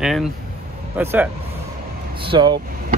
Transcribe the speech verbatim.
And that's that. So